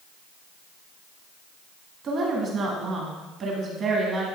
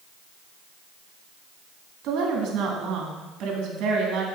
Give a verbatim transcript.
The letter was not long, but it was very like